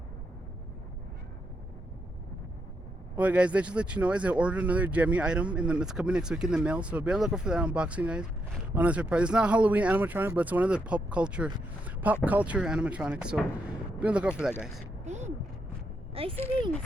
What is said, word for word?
Alright guys, let's just let you know guys, I ordered another Gemmy item and then it's coming next week in the mail, so be on the lookout for that unboxing guys. On a surprise. It's not Halloween animatronic, but it's one of the pop culture pop culture animatronics, so be on the lookout for that guys. Dang. I used to getting